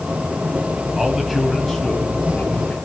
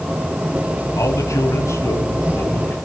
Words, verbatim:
All the children stood.